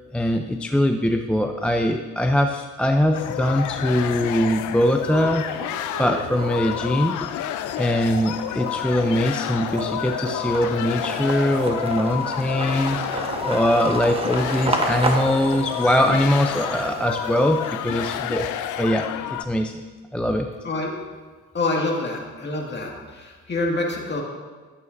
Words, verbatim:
and it's really beautiful. I I have I have gone to Bogota, but from Medellin, and it's really amazing because you get to see all the nature, all the mountains, uh, like all these animals, wild animals uh, as well. Because the, but yeah, it's amazing. I love it. Oh, I, oh, I love that. I love that. Here in Mexico,